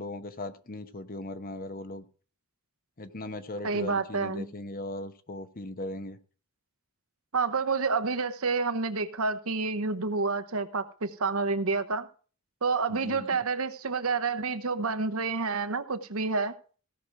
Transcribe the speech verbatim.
लोगों के साथ इतनी छोटी उम्र में अगर वो लोग इतना मैच्योरिटी सही वाली बात है। चीजें देखेंगे और उसको फील करेंगे। हाँ पर मुझे अभी जैसे हमने देखा कि ये युद्ध हुआ चाहे पाकिस्तान और इंडिया का, तो अभी जी जो जी। टेररिस्ट वगैरह भी जो बन रहे हैं ना कुछ भी है,